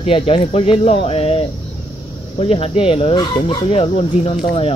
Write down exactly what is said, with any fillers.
thì giờ thì bây giờ lo bây giờ hạt đây là chuyện gì bây giờ luôn gì non to này